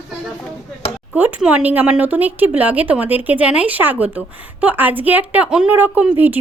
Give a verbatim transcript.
Good morning, আমার নতুন একটি ব্লগে তোমাদেরকে জানাই স্বাগত। তো আজকে একটা অন্যরকম ভিডিও